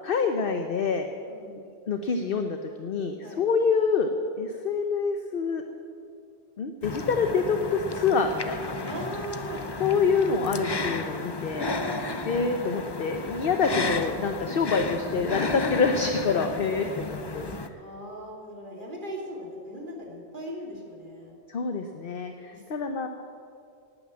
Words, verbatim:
海外での記事読んだ時に、そういう エスエヌエス んデジタルデトックスツアーみたいな、そういうのあるっていうのを見て、えーと思って、嫌だけどなんか商売として成り立ってるらしいから、えーと思って。ああ、だから辞めたい人も世の中にいっぱいいるんでしょうね。そうですね。ただまあ